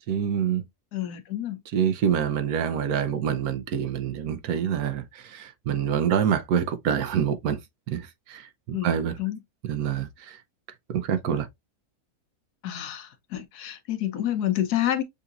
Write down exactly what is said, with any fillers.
Chứ Ờ, đúng rồi. chứ khi mà mình ra ngoài đời một mình mình thì mình vẫn thấy là mình vẫn đối mặt với cuộc đời mình một mình, Ừm, hai bên, đúng. nên là cũng khá cô lập. À, đấy, thế thì cũng hơi buồn. Thực ra ấy